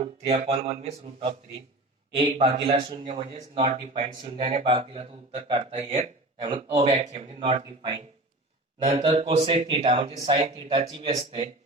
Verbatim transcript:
Three upon one means root of three. एक भागीला शून्य म्हणजे नॉट डिफाईन्ड, शून्याने भागीला तो उत्तर काढता येत त्यामुळे अव्याख्य म्हणजे नॉट डिफाईन्ड. नंतर कोसेक थिटा म्हणजे साइन थिटाची व्यस्त आहे.